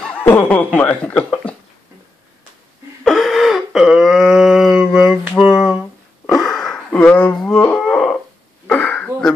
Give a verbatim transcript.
Oh my god. Oh, ma foi. Ma foi.